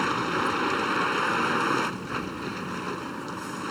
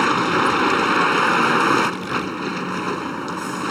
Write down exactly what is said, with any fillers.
(no speech)